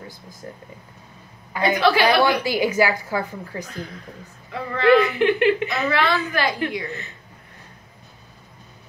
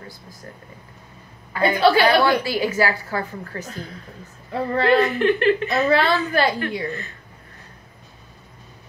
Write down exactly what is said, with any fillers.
specific. I, it's, okay, I okay. want the exact car from Christine, please. Around, around that year.